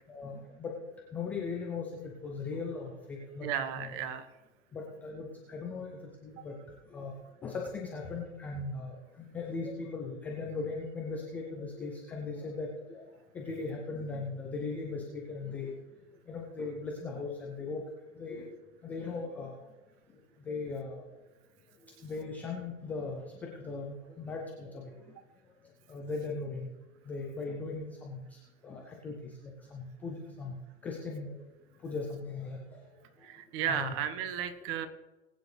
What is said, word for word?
uh, but nobody really knows if it was real or fake. But Yeah, yeah. but I would I don't know if it's real, but uh, such things happened, and uh, and these people and then Lorraine investigated this case, and they said that it really happened, and uh, they really investigated, and they you know they blessed the house, and they woke they they you know uh, they uh, they shunned the spirit the bad spirits away. Uh, they then Lorraine they by doing some uh, activities like some puja, some Christian puja, something like that. Yeah, And I mean, like, uh,